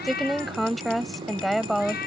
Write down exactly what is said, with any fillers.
sickening contrasts and diabolical